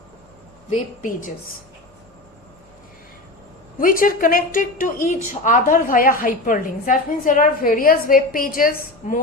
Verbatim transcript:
web pages which are connected to each other via hyperlinks. That means there are various web pages, more